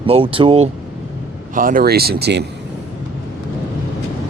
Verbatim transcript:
Motul Honda Racing Team.